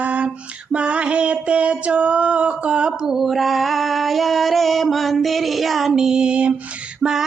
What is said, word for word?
માહેતે ચોક પુરાય રે મંદિરિયાની